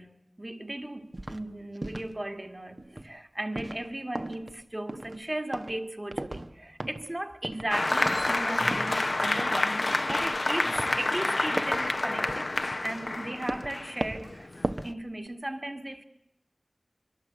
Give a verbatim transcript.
we, they do mm, video call dinner, and then everyone eats, jokes, and shares updates virtually. It's not exactly the same as being under one roof, but it keeps at least keeps them connected, and they have that shared information. Sometimes they